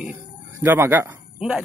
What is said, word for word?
Dramaga? Enggak.